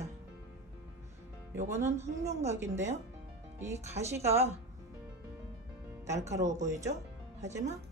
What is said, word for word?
요거는 흑룡각인데요. 이 가시가 날카로워 보이죠? 하지만